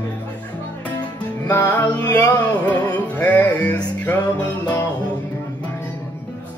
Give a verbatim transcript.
My love has come along.